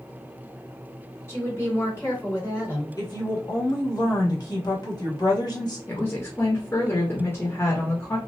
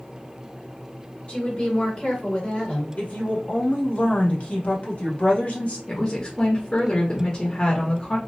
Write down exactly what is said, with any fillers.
She would be more careful with Adam. If you will only learn to keep up with your brothers and sisters. It was explained further that Mitya had, on the con